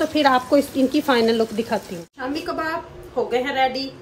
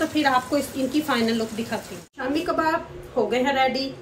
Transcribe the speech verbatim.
तो फिर आपको इनकी फाइनल लुक दिखाती हूँ। शामी कबाब हो गए हैं रेडी।